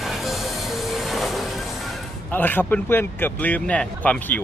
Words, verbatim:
เอาละครับเพื่อนๆเกือบลืมเนี่ยความหิว